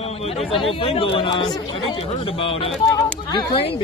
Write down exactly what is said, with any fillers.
The whole thing going on. I think you heard about it. Ukraine.